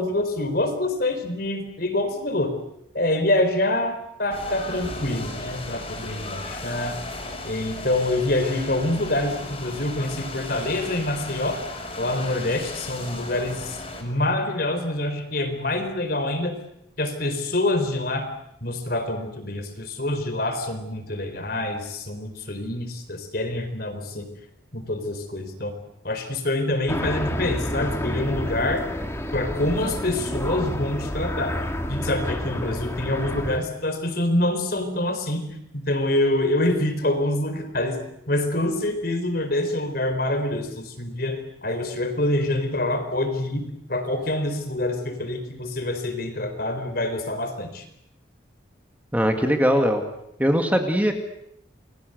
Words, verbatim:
Rio Grande do Sul. Gosto bastante de, igual você falou, é, viajar para ficar tranquilo, né? Para poder ficar. Então eu viajei para alguns lugares do Brasil, conheci Fortaleza e Maceió, lá no Nordeste, são lugares maravilhosos, mas eu acho que é mais legal ainda que as pessoas de lá nos tratam muito bem. As pessoas de lá são muito legais, são muito solícitas, querem ajudar você com todas as coisas. Então eu acho que isso para mim também faz a diferença, sabe? Escolher um lugar para como as pessoas vão te tratar. A gente sabe que aqui no Brasil tem alguns lugares que as pessoas não são tão assim, então eu, eu evito alguns lugares, mas com certeza o Nordeste é um lugar maravilhoso. Então se um dia aí você estiver planejando ir para lá, pode ir para qualquer um desses lugares que eu falei que você vai ser bem tratado e vai gostar bastante. Ah, que legal, Léo. Eu não sabia